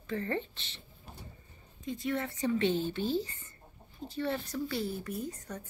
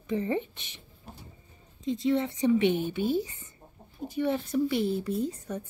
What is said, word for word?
Birch, did you have some babies? Did you have some babies? Let's